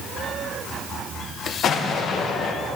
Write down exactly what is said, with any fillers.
(no speech)